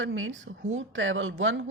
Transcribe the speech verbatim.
means who travel, one who